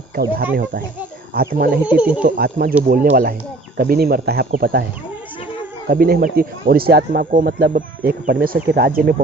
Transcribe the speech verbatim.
का उद्धार नहीं होता है। आत्मा नहीं पीती तो आत्मा जो बोलने वाला है कभी नहीं मरता है, आपको पता है, कभी नहीं मरती। और इसे आत्मा को मतलब एक परमेश्वर के राज्य में